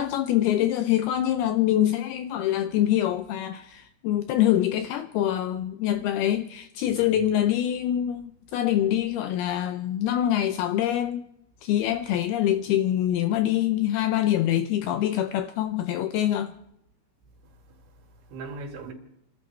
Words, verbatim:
Trong tình thế đấy rồi thì coi như là mình sẽ, gọi là, tìm hiểu và, ừm, tận hưởng những cái khác của Nhật vậy. Chị dự định là đi gia đình đi, gọi là, năm ngày sáu đêm, thì em thấy là lịch trình nếu mà đi hai ba điểm đấy thì có bị cập rập không? Có thấy ok không? Năm ngày sáu đêm.